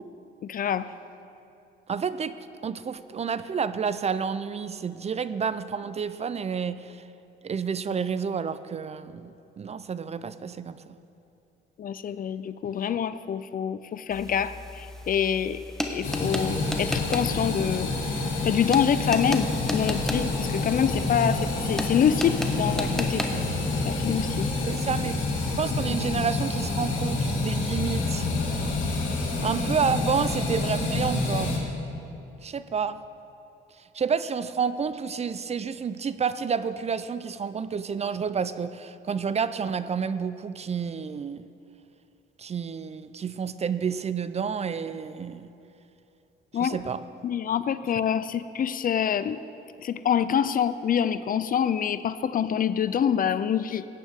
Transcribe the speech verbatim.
grave. En fait, dès qu'on trouve on n'a plus la place à l'ennui, c'est direct, bam, je prends mon téléphone et et je vais sur les réseaux alors que, hem, non, ça devrait pas se passer comme ça. Ouais, c'est vrai. Du coup, vraiment, il faut faut faut faire gaffe et il faut être conscient de bah, du danger que ça mène dans notre vie parce que quand même, c'est pas c'est c'est c'est nocif dans un côté. C'est nocif. C'est ça, mais je pense qu'on est une génération qui se rend compte des limites. Un peu avant, c'était vraiment et encore. Je sais pas. Je sais pas si on se rend compte ou si c'est juste une petite partie de la population qui se rend compte que c'est dangereux parce que quand tu regardes, il y en a quand même beaucoup qui qui qui font se tête baissée dedans et je Ouais, sais pas. mais en fait, heu, c'est plus, heu, c'est on est conscient. Oui, on est conscient, mais parfois quand on est dedans, bah, on oublie.